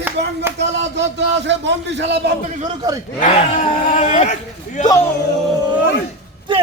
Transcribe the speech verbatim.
বঙ্গতলা যত আছে বন্দিশালা বন্ধ থেকে শুরু করে